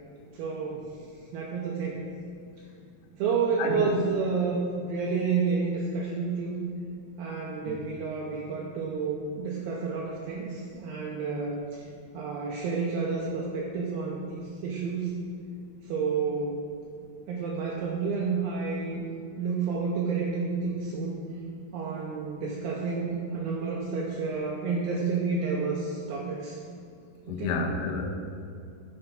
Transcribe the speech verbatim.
So that was the thing. So it I was think uh, really an engaging discussion with you, and we lo- we got to discuss a lot of things and uh, uh, share each other's perspectives on these issues. So it was nice talking to you, and I look forward to connecting with you soon on discussing a number of such uh, interestingly diverse topics. Okay. yeah, sure.